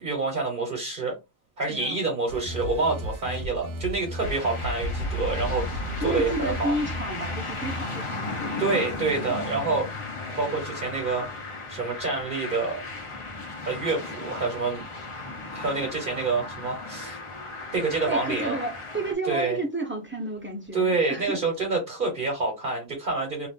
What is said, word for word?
月光下的魔术师，还是银翼的魔术师，我忘了怎么翻译了。就那个特别好看，有记得，然后做的也很好。对对的，然后包括之前那个什么站立的呃乐谱，还有什么，还有那个之前那个什么贝克街的亡灵，贝克街亡灵是最好看的，我感觉。对，那个时候真的特别好看，就看完就那